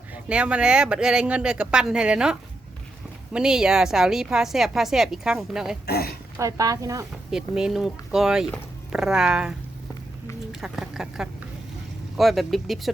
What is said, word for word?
แนวมาแล้วบัดเอ้ยได้เงินเอ้ยกระปั้นให้เลยเนาะมื้อนี้อ่าสาวลี่พาแซ่บพาแซ่บอีกครั้งพี่น้องเอ้ยก้อยปลาพี่น้องเฮ็ดเมนูก้อยปลาคักคักคักคักก้อยแบบดิบๆ